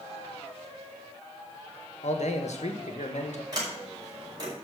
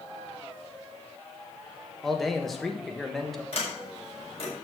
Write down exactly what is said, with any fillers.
All day in the street, you can hear men talk.